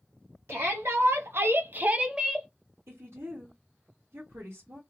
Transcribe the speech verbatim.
ten dollars? Are you kidding me? If you do, you're pretty smart.